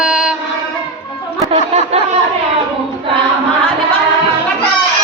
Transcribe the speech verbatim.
Di ba?